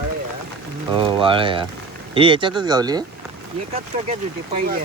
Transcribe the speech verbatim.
हो वाळ्या ही याच्यातच गावली एकाच टोक्यात होती पहिले.